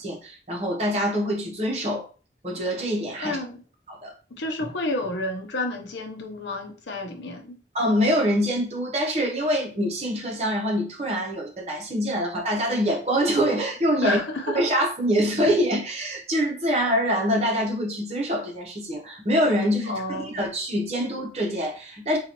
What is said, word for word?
性，然后大家都会去遵守，我觉得这一点还是那好的。就是会有人专门监督吗？在里面？嗯，没有人监督，但是因为女性车厢，然后你突然有一个男性进来的话，大家的眼光就会用眼光会杀死你，所以就是自然而然的，大家就会去遵守这件事情，没有人就是特意哦，的去监督这件。但